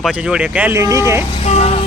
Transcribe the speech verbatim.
पाची जोड़ी क्या लेंडी के